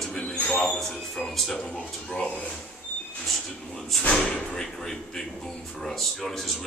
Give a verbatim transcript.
Whitney Robinson from Steppenwolf to Broadway. It was really a great, great big boom for us. The audience is really